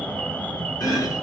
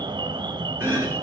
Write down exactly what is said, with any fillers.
(no speech)